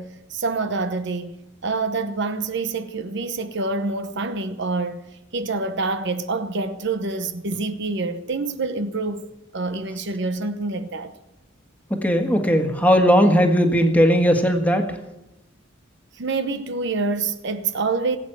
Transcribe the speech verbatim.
some other other day. Uh, that once we secure we secure more funding or hit our targets or get through this busy period, things will improve uh, eventually or something like that. Okay, okay. How long have you been telling yourself that? Maybe two years. It's always